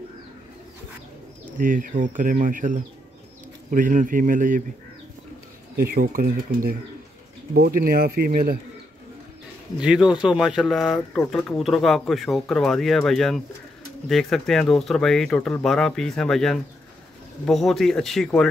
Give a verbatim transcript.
ये शो करे माशाल्लाह, ओरिजिनल फीमेल है ये भी। ये शो करें से कुंदे का बहुत ही नया फीमेल है जी दोस्तों। माशाल्लाह टोटल कबूतरों का आपको शौक करवा दिया है भाईजान। देख सकते हैं दोस्तों भाई टोटल बारह पीस हैं भाईजान, बहुत ही अच्छी क्वालिटी